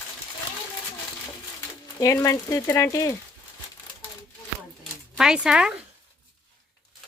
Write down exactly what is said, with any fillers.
ಏನು ಮಾಡ್ತಿದ್ದೀರ ಆಂಟಿ? ಪಾಯಸ